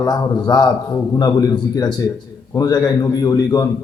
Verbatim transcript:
আল্লাহর জাত ও গুণাবলীর জিকির আছে। কোন জায়গায় নবী ওলিগণ